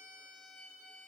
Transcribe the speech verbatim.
(no speech)